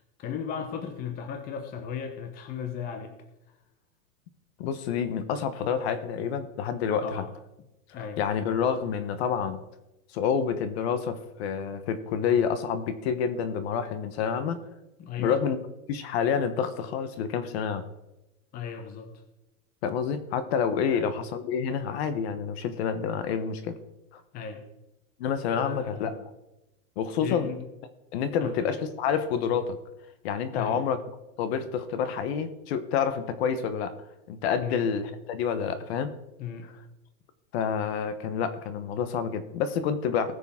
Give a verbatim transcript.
كلمني بقى عن فترة الامتحانات كده في ثانوية، كانت عاملة ازاي عليك؟ بص، دي من أصعب فترات حياتي تقريبا لحد دلوقتي اه. حتى. ايوه. يعني بالرغم إن طبعا صعوبة الدراسة في في الكلية أصعب بكتير جدا بمراحل من ثانوية عامة. ايوه. بالرغم إن مفيش حاليا الضغط خالص اللي كان في ثانوية عامة. ايوه بالظبط. فاهم قصدي؟ حتى لو إيه، لو حصل لي إيه هنا عادي، يعني لو شلت مادة ما إيه المشكلة. ايوه. إنما ثانوية عامة كانت آه. لأ. وخصوصا إيه. إن أنت ما آه. بتبقاش لسه عارف قدراتك. يعني أنت ايوه. عمرك ما اختبرت اختبار حقيقي شو تعرف أنت كويس ولا لأ، أنت قد أمم. الحتة دي ولا لأ، فاهم؟ أمم. فكان لا، كان الموضوع صعب جدا، بس كنت